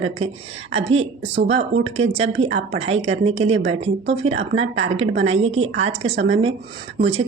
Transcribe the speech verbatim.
रखें। अभी सुबह उठ के जब भी आप पढ़ाई करने के लिए बैठें तो फिर अपना टारगेट बनाइए कि आज के समय में मुझे